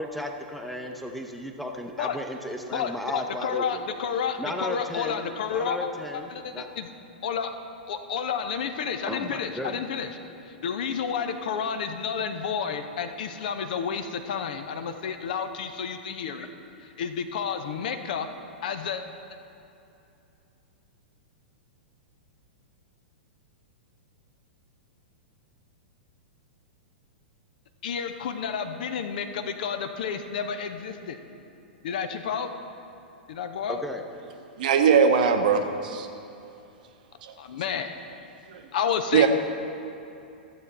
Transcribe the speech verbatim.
Attack the, and so he's you talking. I went into Islam. Oh, my eyes the Quran, the Quran, nine out of ten. Hold on, the Quran. Nine out of ten. Hold on, hold on. Let me finish. I didn't finish. I didn't finish. The reason why the Quran is null and void and Islam is a waste of time, and I'm gonna say it loud to you so you can hear it, is because Mecca as a ear could not have been in Mecca because the place never existed. Did I chip out? Did I go out? Okay. Yeah, yeah, wow, bro. Man, I was saying,